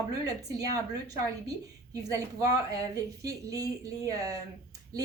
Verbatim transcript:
bleu, le petit lien en bleu de Charlie B. Puis vous allez pouvoir euh, vérifier les, les, euh, les